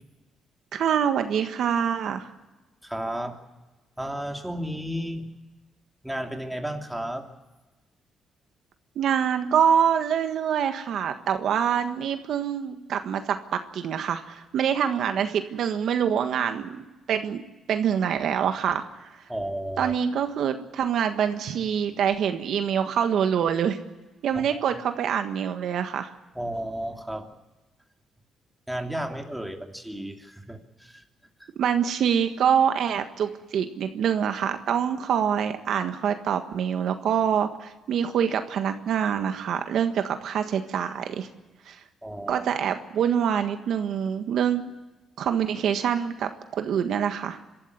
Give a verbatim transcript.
ค่ะสวัสดีค่ะครับอ่าช่วงนี้งานเป็นยังไงบ้างครับงานก็เรื่อยๆค่ะแต่ว่านี่เพิ่งกลับมาจากปักกิ่งอะค่ะไม่ได้ทำงานอาทิตย์หนึ่งไม่รู้ว่างานเป็นเป็นถึงไหนแล้วอะค่ะอ๋อตอนนี้ก็คือทำงานบัญชีแต่เห็นอีเมลเข้ารัวๆเลยยังไม่ได้กดเข้าไปอ่านเมลเลยอะค่ะอ๋อครับงานยากไหมเอ่ยบัญชี บัญชีก็แอบจุกจิกนิดนึงอะค่ะต้องคอยอ่านคอยตอบเมลแล้วก็มีคุยกับพนักงานนะคะเรื่องเกี่ยวกับค่าใช้จ่าย อ๋อก็จะแอบวุ่นวายนิดนึงเรื่องคอมมิวนิเคชันกับคนอื่นเนี่ยแหละค่ะ